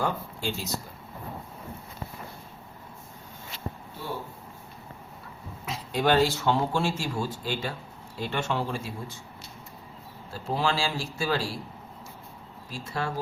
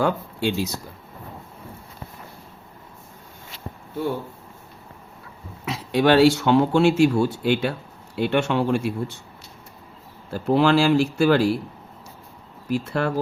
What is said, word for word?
Of A D square. तो এবার এই সমকোণী ত্রিভুজ এইটা এইটাও সমকোণী ত্রিভুজ, তা প্রমাণে আমি লিখতে পারি পিথাগোরাস